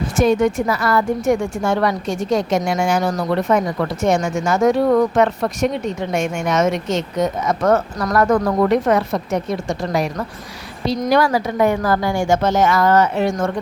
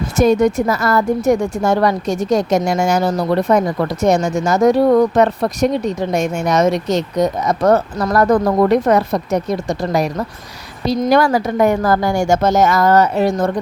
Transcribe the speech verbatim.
ചെയ്ത് വെച്ചിരുന്ന ആദ്യം ചെയ്ത് വെച്ചിരുന്ന ഒരു വൺ കെ ജി കേക്ക് തന്നെയാണ് ഞാൻ ഒന്നും കൂടി ഫൈനൽ കോട്ട് ചെയ്യുന്നത്. അതൊരു പെർഫെക്ഷൻ കിട്ടിയിട്ടുണ്ടായിരുന്നു ആ ഒരു കേക്ക്. അപ്പോൾ നമ്മളതൊന്നും കൂടി പെർഫെക്റ്റാക്കി എടുത്തിട്ടുണ്ടായിരുന്നു. പിന്നെ വന്നിട്ടുണ്ടായിരുന്നു പറഞ്ഞാൽ ഇതേപോലെ ആ എഴുന്നൂറ്